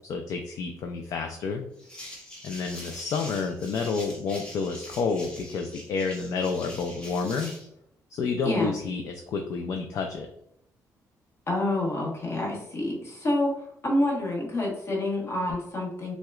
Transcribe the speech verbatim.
so it takes heat from you faster. And then in the summer, the metal won't feel as cold because the air and the metal are both warmer, so you don't yeah. lose heat as quickly when you touch it. Oh, okay, I see. So I'm wondering, could sitting on something